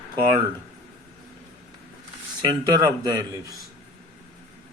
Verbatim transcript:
called center of the ellipse.